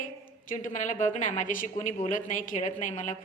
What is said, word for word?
चिंटू म्हणाला, बघ ना, माझ्याशी कोणी बोलत नाही, खेळत नाही, मला